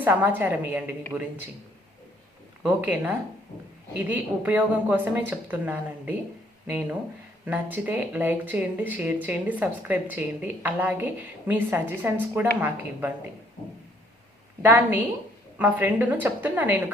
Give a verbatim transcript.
సమాచారం ఇవ్వండి మీ గురించి, ఓకేనా? ఇది ఉపయోగం కోసమే చెప్తున్నానండి నేను. నచ్చితే లైక్ చేయండి, షేర్ చేయండి, సబ్స్క్రైబ్ చేయండి. అలాగే మీ సజెషన్స్ కూడా మాకు ఇవ్వండి. దాన్ని మా ఫ్రెండ్ను చెప్తున్నా నేను